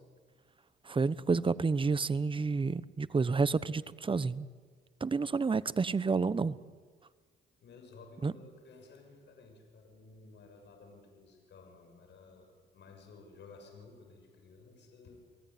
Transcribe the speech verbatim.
Foi a única coisa que eu aprendi, assim, de, de coisa. O resto eu aprendi tudo sozinho. Também não sou nenhum expert em violão, não. Meus hobbies Né? quando criança eram diferentes, cara. Não, não era nada muito musical, não. Era mais o jogar sinuca desde criança.